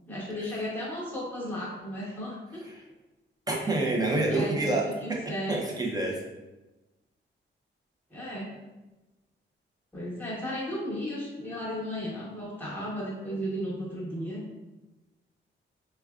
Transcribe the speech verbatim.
Acho que eu deixaria até umas roupas lá, como é fã. Não ia E aí, dormir lá, se se quisesse. quisesse. É, pois é. Precisava nem dormir, eu ia lá de manhã, voltava, depois ia de novo no outro dia.